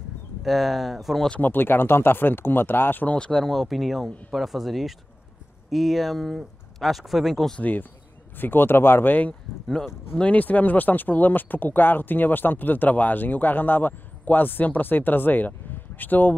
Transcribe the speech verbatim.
Uh, foram eles que me aplicaram tanto à frente como atrás, foram eles que deram a opinião para fazer isto e um, acho que foi bem concedido. Ficou a travar bem. No, no início tivemos bastantes problemas porque o carro tinha bastante poder de travagem e o carro andava quase sempre a sair traseira. Isto houve